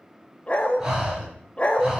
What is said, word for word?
(no speech)